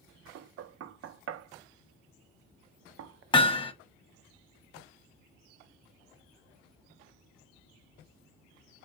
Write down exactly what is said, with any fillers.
(no speech)